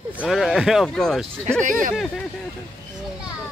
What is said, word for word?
Of course.